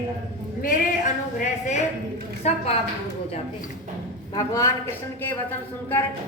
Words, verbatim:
मेरे अनुग्रह से सब पाप दूर हो जाते हैं। भगवान कृष्ण के वचन सुनकर